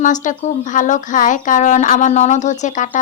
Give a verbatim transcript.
মাছটা খুব ভালো খায়, কারণ আমার ননদ হচ্ছে কাটা